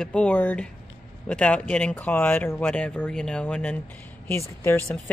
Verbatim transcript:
the board without getting caught or whatever, you know, and then he's there's some